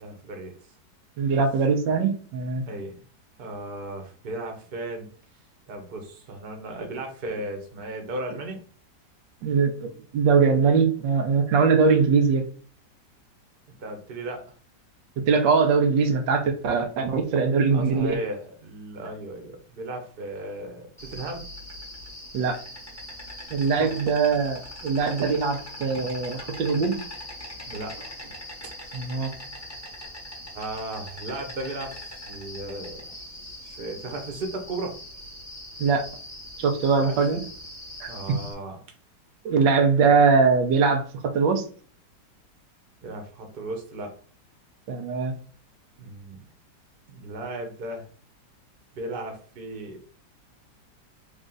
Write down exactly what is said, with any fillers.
فريتز. بيلعب في باريس يعني؟ آه. اي آه بيلعب فين؟ طب بص احنا قلنا بيلعب في اسمها ايه الدوري الألماني؟ الدوري الألماني؟ آه. احنا قلنا دوري إنجليزي. انت قلت لي لا. قلت لك اه دوري إنجليزي، ما انت قعدت تعمل فرق الدوري اه الإنجليزي ليه؟ صحيح. ال- ايوه ايوه بيلعب في توتنهام. لا. اللاعب ده اللاعب ده بيلعب في خط الهجوم. لا. اه. اه اللاعب ده بيلعب في في في في الستة الكبرى. لا. شفت بقى بيلعب في المفاجأة؟ اه اللاعب ده بيلعب في خط الوسط. بيلعب في خط الوسط. لا. تمام. مم. اللاعب ده بيلعب في